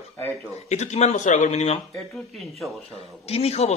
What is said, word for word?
এইটো কিমান বছৰ আগৰ মিনিমাম? এইটো তিনিশ বছৰ হ'ব। তিনিশ